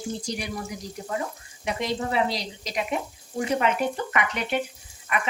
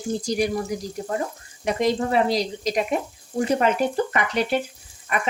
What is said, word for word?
তুমি চিড়ের মধ্যে দিতে পারো। দেখো এইভাবে আমি এটাকে উল্টে পাল্টে একটু কাটলেটের আকার